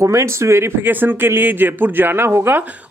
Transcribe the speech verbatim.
comments verification के लिए जयपुर जाना होगा